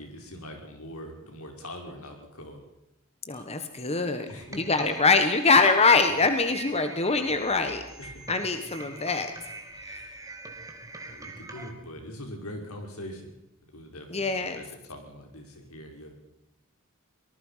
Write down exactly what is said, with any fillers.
It seems like the more the more tolerant I become. Yo, that's good. You got it right. You got it right. That means you are doing it right. I need some of that. And we could do it. But this was a great conversation. It was definitely a Yes. pleasure talking about this and hearing your